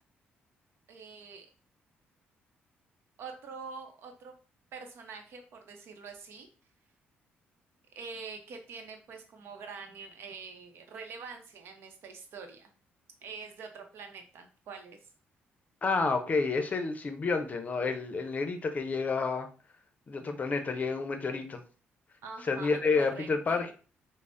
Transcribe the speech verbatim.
eh, otro, otro personaje, por decirlo así, eh, que tiene pues como gran eh, relevancia en esta historia. Es de otro planeta. ¿Cuál es? Ah, ok, es el simbionte, ¿no? El, el negrito que llega de otro planeta, llega en un meteorito. Se Ajá, adhiere a Peter correcto. Park